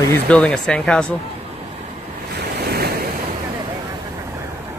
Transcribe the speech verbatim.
He's building a sandcastle.